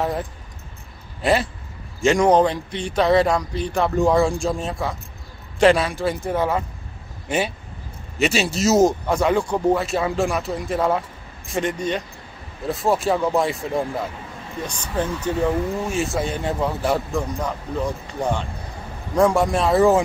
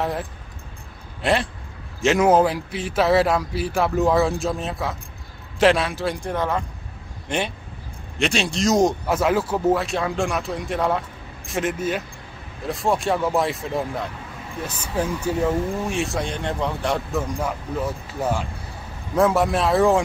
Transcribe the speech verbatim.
Alright? Eh? You know when Peter Red and Peter Blue are on Jamaica? ten and twenty dollars. Eh? You think you, as a local boy, can done at twenty dollars for the day? What the fuck you go buy if you done that? You spend till you're weak and you never have done that blood clot. Remember me around.